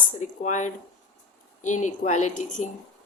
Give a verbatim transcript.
required inequality thing.